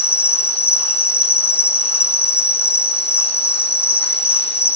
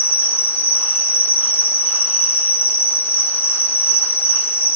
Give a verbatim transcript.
(no speech)